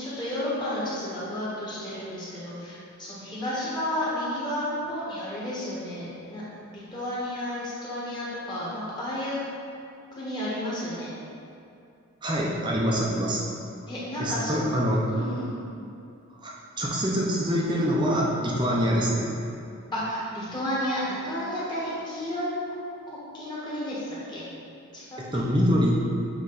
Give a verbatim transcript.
ちょっとヨーロッパの地図がふわっとしてるんですけど、その東側、右側の方にあれですよね、なリトアニア、エストアニアとか、なんかああいう国ありますよね。はい、あります、あります。え、なんかそ、あの、うんうん。直接続いているのはリトアニアですね。あ、リトアニア、リトアニアってあれ、黄色い国旗の国でしたっけ？違っえっと、緑、